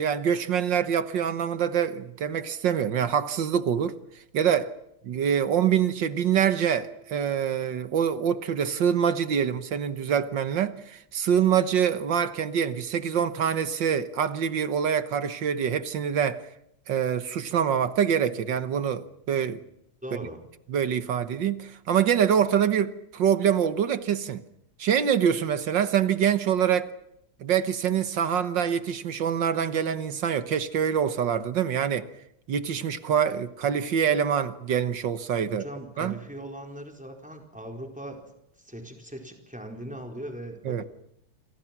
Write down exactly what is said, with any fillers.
Yani göçmenler yapıyor anlamında da demek istemiyorum. Yani haksızlık olur. Ya da e, on bin, şey, binlerce e, o, o türde sığınmacı diyelim senin düzeltmenle. Sığınmacı varken diyelim ki sekiz on tanesi adli bir olaya karışıyor diye hepsini de e, suçlamamak da gerekir. Yani bunu böyle, böyle, Doğru. böyle ifade edeyim. Ama gene de ortada bir problem olduğu da kesin. Şey ne diyorsun mesela? Sen bir genç olarak belki senin sahanda yetişmiş onlardan gelen insan yok. Keşke öyle olsalardı değil mi? Yani yetişmiş kua- kalifiye eleman gelmiş olsaydı. Hocam Ha? kalifiye olanları zaten Avrupa seçip seçip kendini alıyor ve Evet.